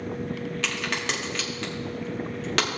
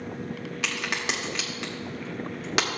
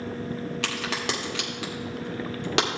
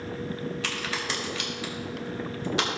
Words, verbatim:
(no speech)